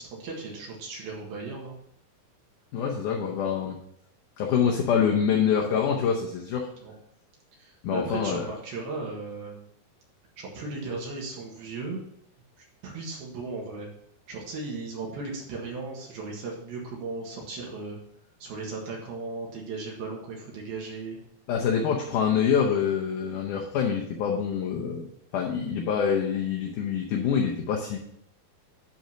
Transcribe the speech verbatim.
soixante-quatre, il est toujours titulaire au Bayern, non? Ouais, c'est ça, quoi. Enfin, après, bon, c'est pas le même meilleur qu'avant, tu vois, ça c'est sûr. Non. Mais enfin, en fait, tu euh... remarqueras, euh... genre, plus les gardiens ils sont vieux, plus ils sont bons en vrai. Genre, tu sais, ils ont un peu l'expérience, genre, ils savent mieux comment sortir euh, sur les attaquants, dégager le ballon quand il faut dégager. Bah, ça dépend, tu prends un Neuer, euh, un Neuer Prime, il était pas bon. euh, Enfin, il est pas, il était, il était bon, il était pas si